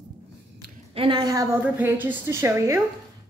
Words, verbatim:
And I have all the pages to show you.